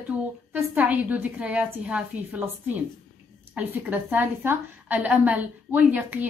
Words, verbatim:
تستعيد ذكرياتها في فلسطين. الفكرة الثالثة الأمل واليقين